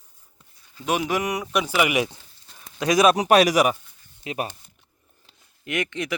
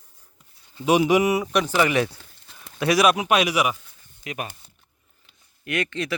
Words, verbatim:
दोन दोन कणसं लागले आहेत. तर हे जर आपण पाहिलं जरा, हे पहा, एक इथं